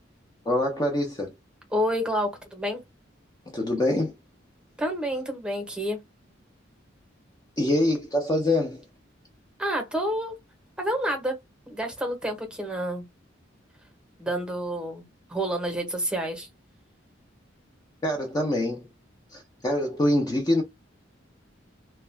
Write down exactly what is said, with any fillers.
Olá, Clarissa. Oi, Glauco, tudo bem? Tudo bem? Também, tudo bem aqui. E aí, o que tá fazendo? Ah, tô fazendo nada, gastando tempo aqui na dando rolando nas redes sociais. Cara, também. Cara, eu tô indignado.